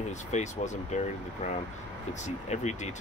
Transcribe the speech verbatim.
His face wasn't buried in the ground. You could see every detail.